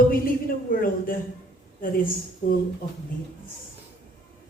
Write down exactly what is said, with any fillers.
We live in a world that is full of needs.